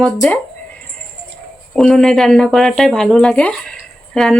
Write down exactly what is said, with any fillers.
মধ্যে উনুনে রান্না করাটাই ভালো লাগে। রান্না